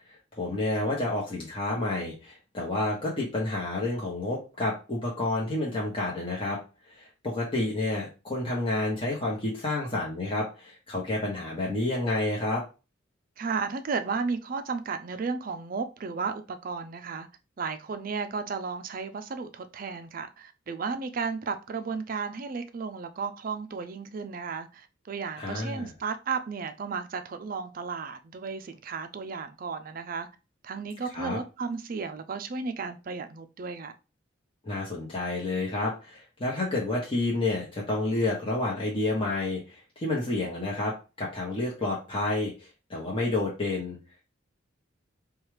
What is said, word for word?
ผมเนี่ยว่าจะออกสินค้าใหม่แต่ว่าก็ติดปัญหาเรื่องของงบกับอุปกรณ์ที่มันจำกัดนะนะครับปกติเนี่ยคนทำงานใช้ความคิดสร้างสรรค์นะครับเขาแก้ปัญหาแบบนี้ยังไงครับค่ะถ้าเกิดว่ามีข้อจำกัดในเรื่องของงบหรือว่าอุปกรณ์นะคะหลายคนเนี่ยก็จะลองใช้วัสดุทดแทนค่ะหรือว่ามีการปรับกระบวนการให้เล็กลงแล้วก็คล่องตัวยิ่งขึ้นนะคะตัวอย่างอ่ก็เช่นสาตาร์ทอัพเนี่ยก็มักจะทดลองตลาดด้วยสินค้าตัวอย่างก่อนนะนะคะทั้งนี้ก็เพื่อลดคครับวามเสี่ยงแล้วก็ช่วยในการประหยัดงบด้วยค่ะ น่าสนใจเลยครับแล้วถ้าเกิดว่าทีมเนี่ยจะต้องเลือกระหว่างไอเดียใหม่ที่มันเสี่ยงอะนะครับกับทางเลือกปลอดภัยแต่ว่าไม่โดดเด่น